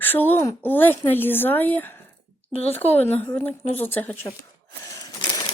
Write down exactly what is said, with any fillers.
Шолом ледь налізає. Додатковий нагрудник, ну за це хоча б.